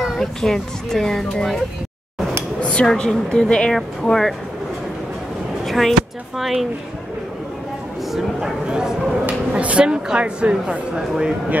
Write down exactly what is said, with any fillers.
I can't stand it. Surging through the airport, trying to find SIM card booth. A SIM card booth. That way, yeah.